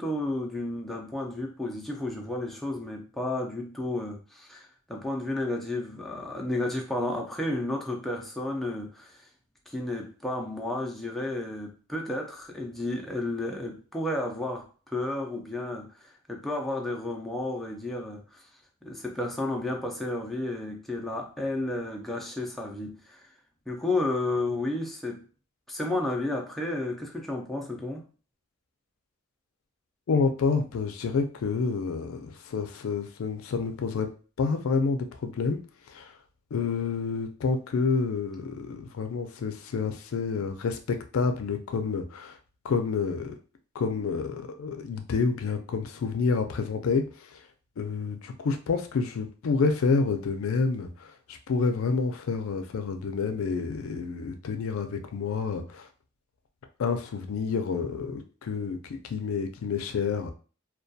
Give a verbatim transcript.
plutôt d'une- d'un point de vue positif où je vois les choses, mais pas du tout euh, d'un point de vue négatif. Euh, négatif, pardon. Après, une autre personne euh, qui n'est pas moi, je dirais euh, peut-être, elle dit, elle, elle pourrait avoir peur ou bien elle peut avoir des remords et dire euh, ces personnes ont bien passé leur vie et qu'elle a, elle, euh, gâché sa vie. Du coup, euh, oui, c'est, c'est mon avis. Après, euh, qu'est-ce que tu en penses, toi? Pour ma part, bah, je dirais que euh, ça, ça, ça ne ça ne poserait pas vraiment de problème. Euh, tant que euh, vraiment c'est c'est assez euh, respectable comme, comme, euh, comme euh, idée ou bien comme souvenir à présenter. Euh, du coup, je pense que je pourrais faire de même. Je pourrais vraiment faire, euh, faire de même et, et tenir avec moi un souvenir euh, que, qui qui m'est qui m'est cher.